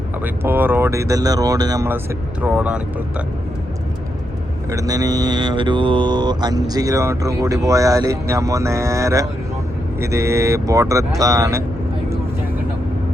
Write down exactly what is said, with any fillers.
അപ്പോൾ ഇപ്പോൾ റോഡ് ഇതെല്ലാം റോഡ് നമ്മളെ സെറ്റ് റോഡാണ് ഇപ്പോഴത്തെ. ഇവിടുന്ന് ഒരു അഞ്ച് കിലോമീറ്റർ കൂടി പോയാൽ നമ്മൾ നേരെ ഇത് ബോർഡർ എത്താണ്.